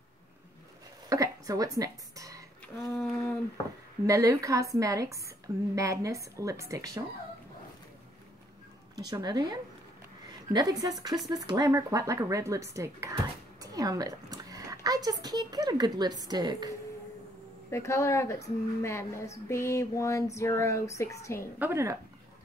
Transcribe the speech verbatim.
Okay, so what's next? Um, Mellow Cosmetics Madness Lipstick Show. I show another one. Nothing says Christmas glamour quite like a red lipstick. God damn it. I just can't get a good lipstick. The color of it's Madness. B one zero one six. Open it up.